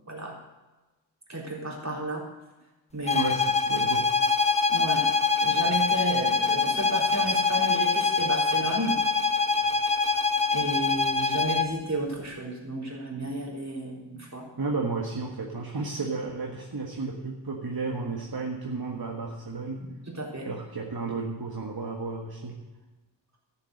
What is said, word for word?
voilà, quelque part par là. Mais ouais, ouais, j'ai jamais été, la seule partie en Espagne où j'étais, c'était Barcelone. Et j'ai jamais visité autre chose, donc j'aimerais bien y aller une fois. Ouais, bah moi aussi en fait, hein. Je pense que c'est la, la destination la plus populaire en Espagne, tout le monde va à Barcelone. Tout à fait. Alors qu'il y a plein d'autres beaux endroits à voir aussi.